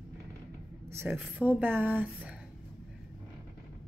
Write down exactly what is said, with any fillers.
So full bath,